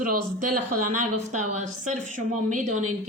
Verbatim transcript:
رازده خدا نگفته و صرف شما میدانین